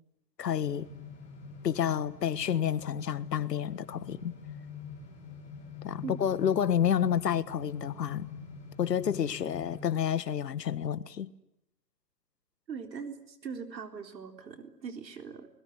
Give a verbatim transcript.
可以比较被训练成像当地人的口音。对啊，不过如果你没有那么在意口音的话，我觉得自己学跟 A I 学也完全没问题。对，但是就是怕会说可能自己学了